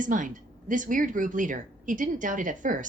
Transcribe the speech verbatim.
his mind. This weird group leader, he didn't doubt it at first,